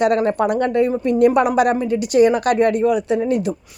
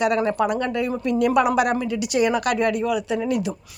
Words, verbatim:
കറക്റ്റായിട്ട് അങ്ങനെ പണം കണ്ടു കഴിയുമ്പോൾ പിന്നെയും പണം വരാൻ വേണ്ടിയിട്ട് ചെയ്യണ പരിപാടി പോലെ തന്നെയാണ് ഇതും.